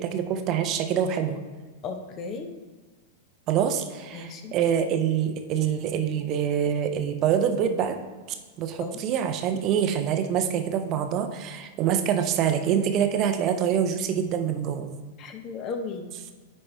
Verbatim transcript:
تاكلي كفتة هشة كده وحلوة. اوكي. خلاص. ماشي. آه ال ال ال آه، البياض البيض بقى اه. بتحطيه عشان ايه؟ يخليها لك ماسكه كده في بعضها وماسكه نفسها لك. انت كده كده هتلاقيها طريه وجوسي جدا من جوه. حلو قوي.